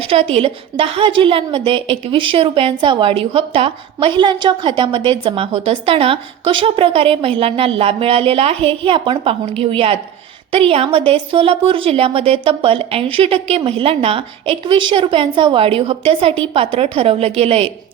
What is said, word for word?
महाराष्ट्रातील दहा जिल्ह्यांमध्ये एकवीसशे रुपयांचा वाढीव हप्ता महिलांच्या खात्यामध्ये जमा होत असताना कशा प्रकारे महिलांना लाभ मिळालेला आहे हे आपण पाहून घेऊयात। तर यामध्ये सोलापूर जिल्ह्यामध्ये तब्बल ऐंशी टक्के महिलांना एकवीसशे रुपयांचा वाढीव हप्त्यासाठी पात्र ठरवलं गेलंय।